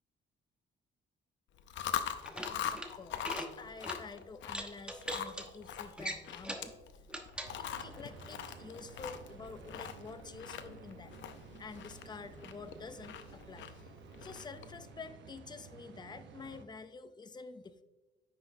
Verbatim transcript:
So I try to analyze the issues that harm them. See, like pick useful about like what's useful in them and discard what doesn't apply. So self-respect teaches me that my value isn't